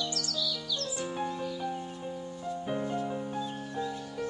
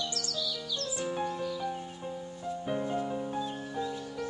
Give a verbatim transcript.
(no speech)